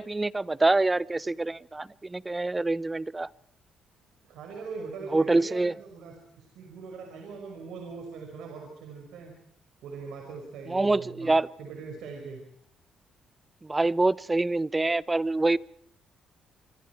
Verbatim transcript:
पीने का बता यार, कैसे करेंगे खाने पीने का अरेंजमेंट का? खाने का तो होटल होटल से स्ट्रीट फूड वगैरह खाएंगे, वहां पे मोमोज मोमोज मैंने सुना बहुत अच्छे मिलते हैं पूरे हिमाचल स्टाइल मोमोज यार, टिबेटन स्टाइल के भाई बहुत सही मिलते हैं, पर वही